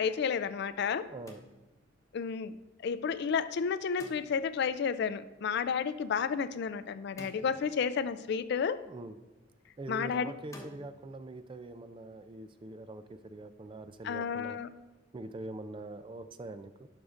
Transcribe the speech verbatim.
Try చేయలేదనమాట. ఓహ్! హ్మ్. ఇప్పుడు ఇలా చిన్న చిన్న స్వీట్స్ అయితే ట్రై చేశాను. మా డ్యాడీకి బాగా నచ్చిందనమాట. మా డ్యాడీ కోసమే చేశాను ఆ స్వీటు. హ్మ్. ఇది మా రవ డ్యాడీ కేసరి గాకుండా మిగతావి ఏమన్నా ఈ స్వీ రవ కేసరి గాకుండా, అరిసెలు గాకుండా ఆహ్ మిగతావేమన్నా వచ్చాయా నీకు?